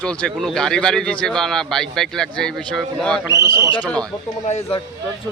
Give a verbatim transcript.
চলছে, কোনো গাড়ি বাড়ি দিচ্ছে বা না বাইক বাইক লাগছে এই বিষয়ে কোনো এখনো তো স্পষ্ট নয়।